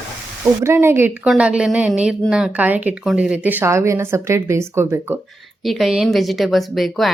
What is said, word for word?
ಒಗ್ಗರಣೆಗೆ ಇಟ್ಕೊಂಡಾಗ್ಲೇ ನೀರನ್ನ ಕಾಯಕ್ಕೆ ಇಟ್ಕೊಂಡು ಈ ರೀತಿ ಶಾವಿಗೆನ ಸಪ್ರೇಟ್ ಬೇಯಿಸ್ಕೋಬೇಕು. ಈಗ ಏನು ವೆಜಿಟೇಬಲ್ಸ್ ಬೇಕು